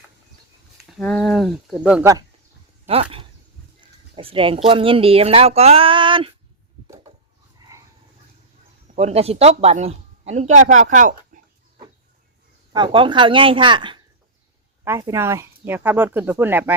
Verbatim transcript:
อืมขึ้นเบิ่งก่อนเนาะไปแสดงความยินดีนำเราก่อนคนกระชิตกบัดนี่อันนุ้งจ้อยพาเข้าเผากองข้าวใหญ่ท่ะไปพี่น้องเลยเดี๋ยวขับรถขึ้นไปพุ่นแหละไป